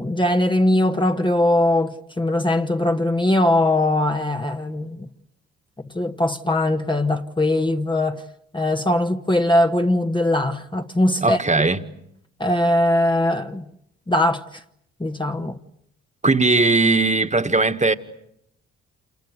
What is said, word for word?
Genere mio proprio, che me lo sento proprio mio, è, è tutto post-punk, dark wave, eh, sono su quel, quel mood là, Ok. atmosferico, eh, dark, diciamo. Quindi praticamente